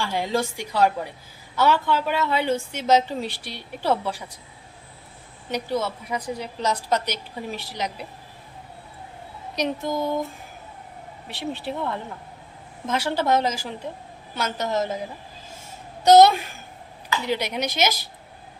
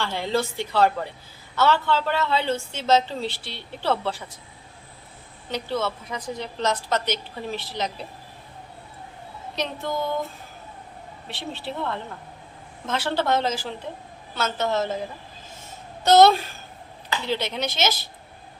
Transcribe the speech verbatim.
হ্যাঁ লস্যি খাওয়ার পরে আমার খাওয়ার পরে হয় লস্যি বা একটু মিষ্টি, একটু অভ্যাস আছে একটু অভ্যাস আছে যে লাস্ট পাতে একটুখানি মিষ্টি লাগবে, কিন্তু বেশি মিষ্টি খাওয়া ভালো না। ভাষণটা ভালো লাগে শুনতে, মানতে ভালো লাগে না। তো ভিডিওটা এখানে শেষ।